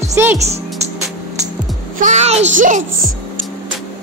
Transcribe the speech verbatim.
six, five, six.